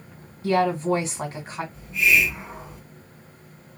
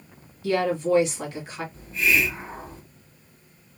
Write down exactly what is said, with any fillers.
He had a voice like a kite.